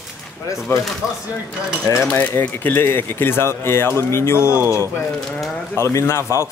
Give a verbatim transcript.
Parece que é fácil, é, mas é aquele, é aqueles é, alumínio. Tipo, é, alumínio naval.